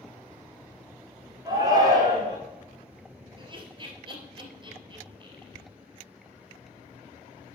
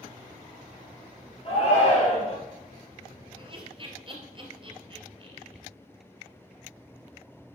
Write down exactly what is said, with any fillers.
(no speech)